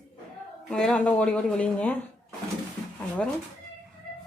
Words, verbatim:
முதல்ல வந்து ஓடி ஓடி ஒளியுங்க. அங்கே வரும்